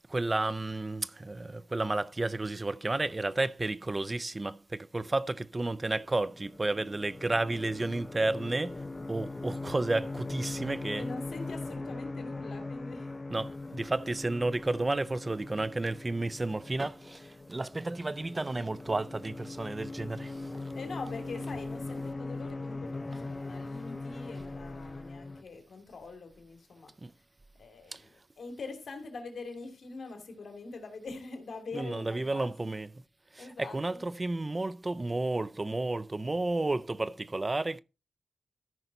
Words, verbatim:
quella, mh, eh, quella malattia, se così si può chiamare, in realtà è pericolosissima, perché col fatto che tu non te ne accorgi puoi avere delle gravi lesioni interne o, o cose acutissime che... Non senti assolutamente nulla, quindi... No, difatti se non ricordo male, forse lo dicono anche nel film mister Morfina, l'aspettativa di vita non è molto alta di persone del genere. Eh no, perché sai, non senti il dolore, quindi non ha limiti e non ha neanche controllo, quindi insomma... Mm. È interessante da vedere nei film, ma sicuramente da vedere, da avere... No, no, da viverla un po' meno. Esatto. Ecco, un altro film molto, molto, molto, molto particolare